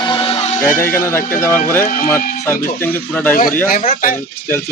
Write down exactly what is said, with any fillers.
গাড়িটা এখানে রাখতে যাওয়ার পরে আমার সার্ভিস ট্যাঙ্কে পুরো ডাই করিয়া তেল